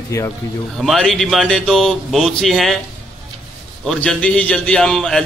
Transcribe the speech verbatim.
थी आपकी जो हमारी डिमांडें तो बहुत सी हैं और जल्दी ही जल्दी हम